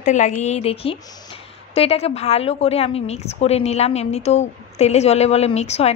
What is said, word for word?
লাগিয়েই দেখি। তো এটাকে ভালো করে আমি মিক্স করে নিলাম। এমনি তো তেলে জলে বলে মিক্স হয়